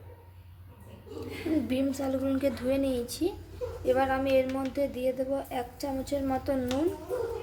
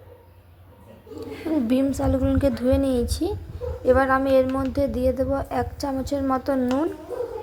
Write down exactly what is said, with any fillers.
Beans আলুগুলোকে ধুয়ে নিয়েছি। এবার আমি এর মধ্যে দিয়ে দেবো এক চামচের মতো নুন